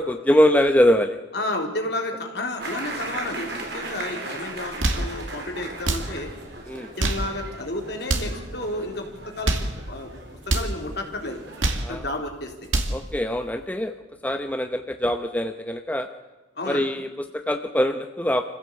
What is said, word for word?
ఒక ఉద్యమంలాగా చదవాలి. ఆ! ఉద్యమంలాగా చ ఆ! అలానే చదవాలండి. ముఖ్యంగా ఈ గవర్నమెంట్ జాబ్స్, కాంపిటేటివ్ ఎగ్జామ్ అంటే హ్మ్. ఉద్యమంలాగా చదివితేనే నెక్స్ట్ ఇంకా పుస్తకాలు ఆహ్, పుస్తకాలు ఇంక ముట్టక్కర్లేదు. ఆ! జాబ్ వచ్చేస్తే. ఓకే. అవును. అంటే ఒకసారి మనం గనుక జాబ్‌లో జాయిన్ అయితే గనక మరి అవునండి. పుస్తకాలతో పనుండదు. ఆ